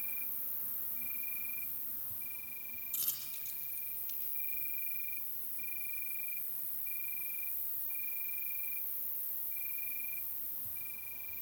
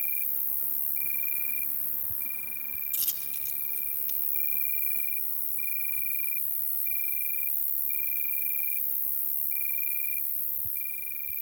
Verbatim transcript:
(no speech)